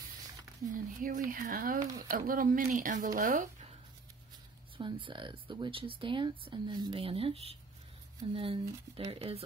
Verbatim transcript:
And here we have a little mini envelope. This one says The Witch's Dance and then Vanish. And then there is